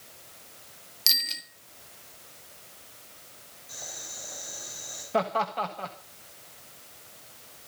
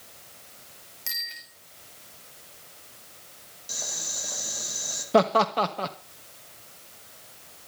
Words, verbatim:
(no speech)